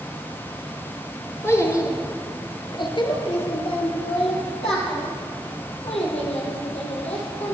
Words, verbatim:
Hola amigos, estamos presentando el pájaro. Hola,